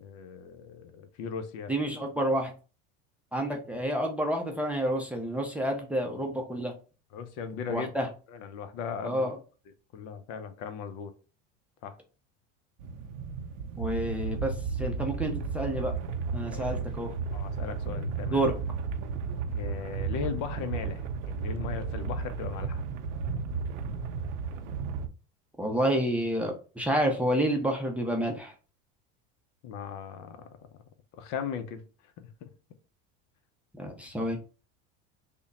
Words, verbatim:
آه، في روسيا. دي مش اكبر واحده عندك، هي اكبر واحده فعلا هي روسيا، لان روسيا قد اوروبا كلها روسيا كبيرة جدا لوحدها. فعلا لوحدها قد اه أوروبا دي كلها، فعلا كلام مظبوط. صح. وبس انت ممكن انت تسالني بقى، انا سالتك اهو. اه أسألك سؤال تمام. دورك. آه، ليه البحر مالح؟ يعني ليه المياه في البحر بتبقى مالحة؟ والله مش عارف هو ليه البحر بيبقى مالح. ما خمن كده. لا، ثواني.